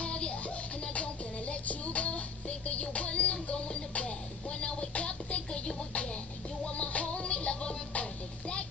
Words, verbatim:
And I don't gonna let you go. Think of you when I'm going to bed. When I wake up, think of you again. You are my homie, lover, and friend. Exactly.